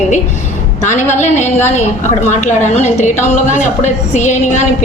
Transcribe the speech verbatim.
దానివల్లే నేను కానీ అక్కడ మాట్లాడాను. నేను త్రీ టౌన్లో కానీ అప్పుడే సిఐని కానీ